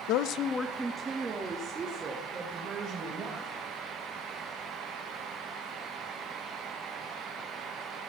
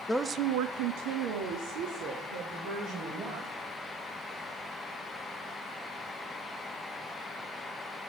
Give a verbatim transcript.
Those who were continually seasick of version one.